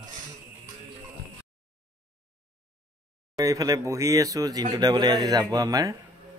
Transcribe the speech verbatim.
এইফালে বহি আছো জিন্টু দা বলে আজি যাব আমাৰ